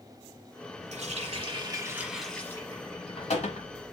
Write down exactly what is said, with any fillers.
(no speech)